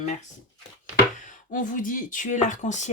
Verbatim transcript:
Merci. On vous dit, tu es l'arc-en-ciel.